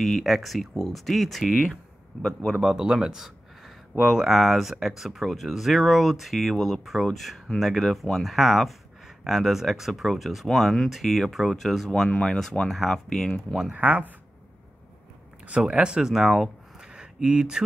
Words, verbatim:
dx equals dt, but what about the limits? Well, as x approaches zero, t will approach negative one half, and as x approaches one, t approaches one minus one half being one half. So s is now e to